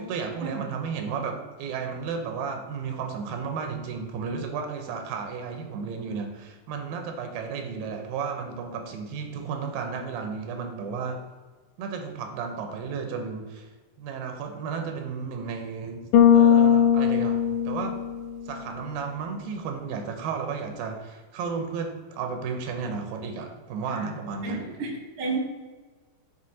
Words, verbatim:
ตัวอย่างพวกนี้มันทำให้เห็นว่าแบบ เอ ไอ มันเริ่มแบบว่ามีความสำคัญมากๆจริงๆผมเลยรู้สึกว่าไอ้สาขา เอ ไอ ที่ผมเรียนอยู่เนี่ยมันน่าจะไปไกลได้ดีเลยแหละเพราะว่ามันตรงกับสิ่งที่ทุกคนต้องการณเวลานี้แล้วมันแบบว่าน่าจะถูกผลักดันต่อไปเรื่อยๆจนในอนาคตมันน่าจะเป็นหนึ่งในอะไรเดียวแต่ว่าสาขานำๆมั้งที่คนอยากจะเข้าแล้วก็อยากจะเข้าร่วมเพื่อเอาไปประยุกต์ใช้ในอนาคตอีกอะผมว่านะประมาณนั้น